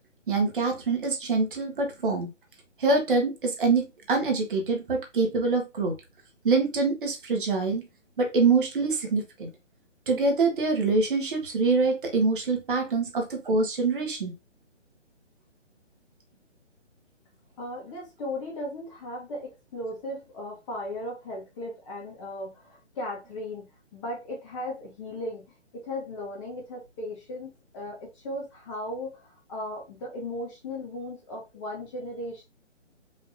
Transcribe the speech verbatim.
Young Catherine is gentle but firm. Hareton is une- uneducated but capable of growth. Linton is fragile but emotionally significant. Together, their relationships rewrite the emotional patterns of the first generation. Uh, this story doesn't have the explosive uh, fire of Heathcliff and uh, Catherine, but it has healing, it has learning, it has patience. Uh, it shows how uh, the emotional wounds of one generation